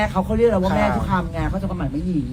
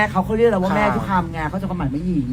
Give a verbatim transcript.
เขาเขาเรียกเราว่าแม่ทุกคำไงเขาจะความหมายไม่หนี